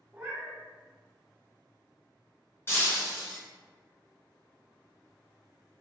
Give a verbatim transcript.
(no speech)